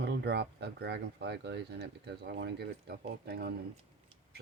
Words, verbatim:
Little drop of Dragonfly glaze in it because I want to give it the whole thing on